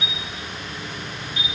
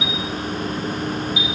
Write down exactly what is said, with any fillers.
(no speech)